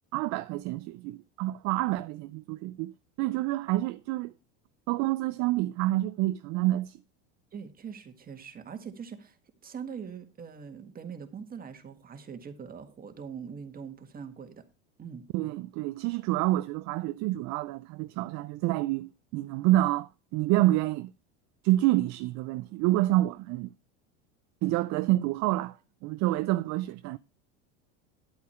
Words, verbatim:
二百块钱雪具，花二百块钱去租雪具，所以就是还是就是和工资相比，他还是可以承担得起。对，确实确实，而且就是相对于呃北美的工资来说，滑雪这个活动运动不算贵的。嗯，对对，其实主要我觉得滑雪最主要的它的挑战就在于你能不能，你愿不愿意，就距离是一个问题。如果像我们比较得天独厚啦，我们周围这么多雪山，